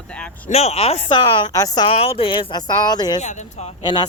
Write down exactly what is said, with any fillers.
The actual no, I saw, I saw this, I saw this. Yeah, them talking. And I